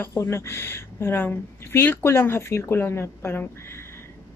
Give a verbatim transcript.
ako na parang feel ko lang ha, feel ko lang na parang